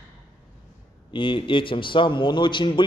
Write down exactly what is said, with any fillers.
И этим самым он очень